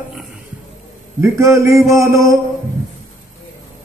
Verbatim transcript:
Lika Liwano